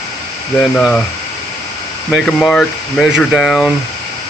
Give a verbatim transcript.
then uh, make a mark, measure down,